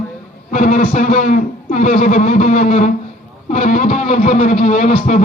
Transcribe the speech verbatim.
మరి మన సంఘం ఈరోజు ఒక మీటింగ్ అన్నారు. మరి మీటింగ్ వెళ్తే మనకి ఏమొస్తుంది?